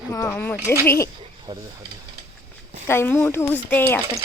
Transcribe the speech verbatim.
हाँ मुझे भी कहीं मुंह ठूस दे या फिर